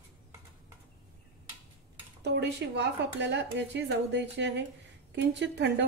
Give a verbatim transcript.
थोडीशी वाफ आपल्याला याची जाऊ द्यायची आहे. किंचित थंड